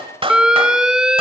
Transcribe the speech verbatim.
(no speech)